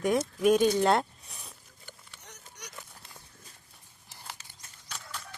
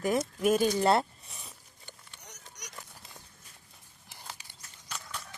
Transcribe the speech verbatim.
இது வேறு இல்லை.